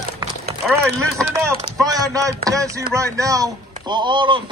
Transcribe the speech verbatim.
All right, listen up. Friday night dancing right now for all of